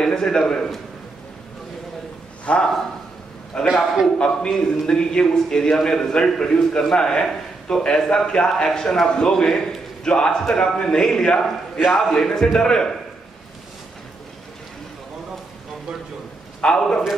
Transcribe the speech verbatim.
देने से डर रहे हो। हाँ, अगर आपको अपनी जिंदगी के उस एरिया में रिजल्ट प्रोड्यूस करना है तो ऐसा क्या एक्शन आप लोगे जो आज तक आपने नहीं लिया या आप लेने से डर रहे हो। Out of